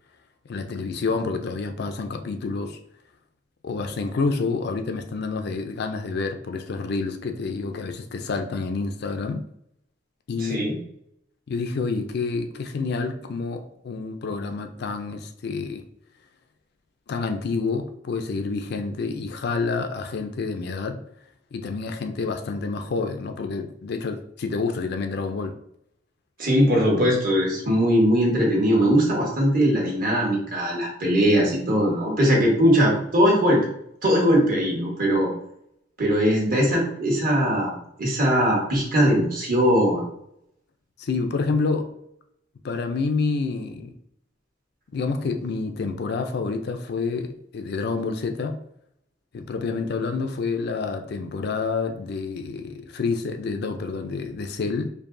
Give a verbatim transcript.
en la televisión, porque todavía pasan capítulos, o hasta incluso ahorita me están dando de, ganas de ver por estos reels que te digo que a veces te saltan en Instagram. Y Sí, yo dije, oye, qué, qué genial como un programa tan, este, tan antiguo puede seguir vigente y jala a gente de mi edad y también a gente bastante más joven, ¿no? Porque de hecho, si te gusta, a ti también Dragon Ball. sí, por supuesto, es muy, muy entretenido. Me gusta bastante la dinámica, las peleas y todo, ¿no? Pese a que, pucha, todo es golpe, todo es golpe ahí, ¿no? Pero, pero es, da esa, esa, esa pizca de emoción. Sí, por ejemplo, para mí mi, digamos que mi temporada favorita fue eh, de Dragon Ball Z, eh, propiamente hablando, fue la temporada de Freezer, de, no, perdón, de, de Cell.